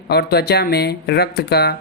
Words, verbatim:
और त्वचा में रक्त का